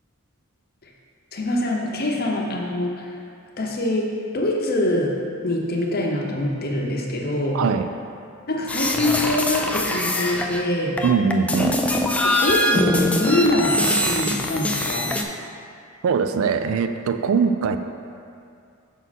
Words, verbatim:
すいません、あの、ケイさん、あの、私、ドイツに行ってみたいなと思ってるんですけど、はい。なんか最近行きたいなって聞いていて、うんうんうん。ドイツのどんなところに行きたいんですか？そうですね。えーっと、今回